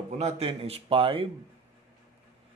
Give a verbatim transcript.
po natin is five